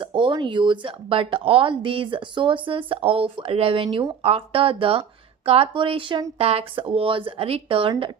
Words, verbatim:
own use, but all these sources of revenue after the corporation tax was returned